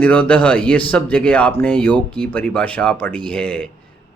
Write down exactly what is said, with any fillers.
निरोधः, ये सब जगह आपने योग की परिभाषा पढ़ी है।